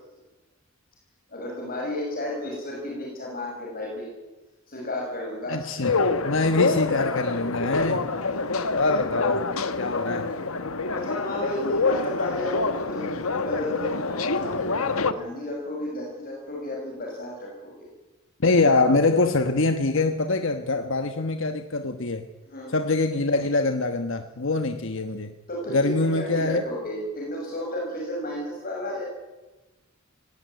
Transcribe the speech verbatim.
अगर तुम्हारी इच्छा है तो ईश्वर की भी इच्छा मान के मैं भी स्वीकार कर लूंगा। अच्छा, मैं भी स्वीकार कर लूंगा। और बताओ क्या हो रहा है? नहीं यार, मेरे को सर्दियाँ ठीक है। पता है क्या, बारिशों में क्या दिक्कत होती है, सब जगह गीला गीला गंदा गंदा, वो नहीं चाहिए मुझे। गर्मियों में क्या है,